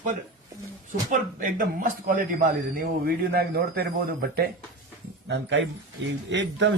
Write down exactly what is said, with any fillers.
Super super ಏಕ್ದಮ್ ಮಸ್ತ್ quality mall ಇದೆ. ನೀವು ವಿಡಿಯೋನಾಗ ನೋಡ್ತಾ ಇರಬಹುದು. ಬಟ್ಟೆ ನನ್ನ ಕೈ ಏಕ್ದಮ್